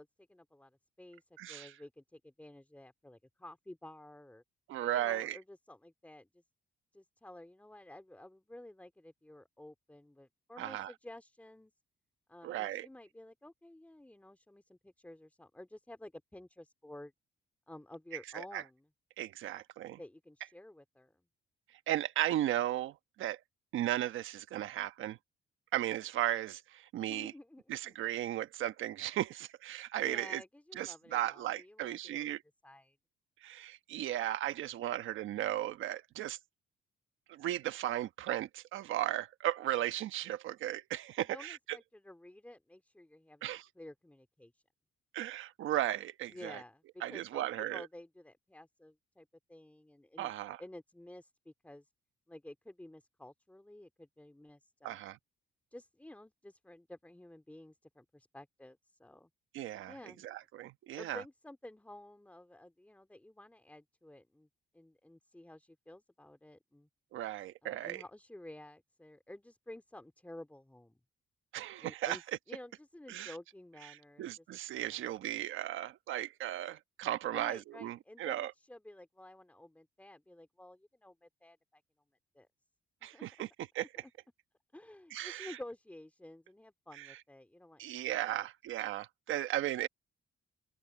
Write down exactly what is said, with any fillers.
It's taking up a lot of space. I feel like we could take advantage of that for, like, a coffee bar or, you know, Right. or just something like that. Just just tell her, "You know what? I w I would really like it if you were open with for my Uh-huh. suggestions." Um, and Right. she might be like, "Okay, yeah," you know, show me some pictures or something, or just have, like, a Pinterest board, um, of your Exact own exactly. that you can share with her. And I know that none of this is gonna happen. I mean, as far as me disagreeing with something she's I mean, Yeah, it's 'cause you're just loving it not all, but like you I mean, wanna be able to she decide. Yeah, I just want her to know that just read the fine print of our, uh, relationship, okay? Don't Just expect her to read it, make sure you're having clear communication. Right, Yeah, exactly. I because just some want her to people, they do that passive type of thing, and and Uh-huh. and it's missed because, like, it could be missed culturally, it could be missed, um, Uh-huh. just, you know, just for different human beings, different perspectives, so, Yeah, yeah. exactly. But Yeah. bring something home of of, you know, that you wanna add to it and and and see how she feels about it and, Right, um, and right. how she reacts or or just bring something terrible home and and s you know, just in a joking manner and Just just, to see you if know she'll be, uh, like, uh, Right, right, compromising, and you know? then she'll be like, "Well, I wanna omit that." Be like, "Well, you can omit that if I can omit this." Just negotiations and have fun with it. You don't want conflict. Yeah, yeah. That I mean